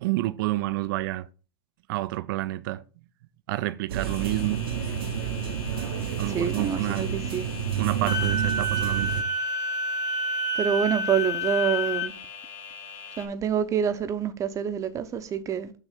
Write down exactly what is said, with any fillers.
un grupo de humanos vaya a otro planeta a replicar lo mismo. A lo Sí, mejor me no una, imagino que sí. una parte de esa etapa solamente. Pero bueno, Pablo, ya, ya me tengo que ir a hacer unos quehaceres de la casa, así que